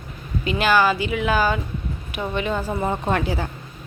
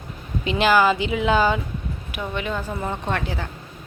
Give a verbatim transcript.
പിന്നെ അതിലുള്ള ആ ടവലും ആ സംഭവങ്ങളൊക്കെ വേണ്ടിയതാണ്.